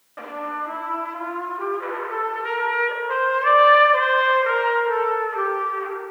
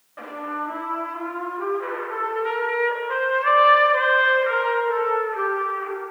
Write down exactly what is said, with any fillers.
(no speech)